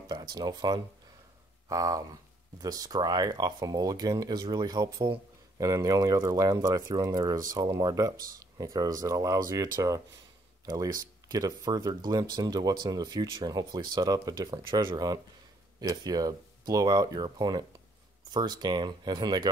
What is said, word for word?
that's no fun. Um, the Scry off a Mulligan is really helpful. And then the only other land that I threw in there is Holomar Depths, because it allows you to at least get a further glimpse into what's in the future and hopefully set up a different treasure hunt if you blow out your opponent first game and then they go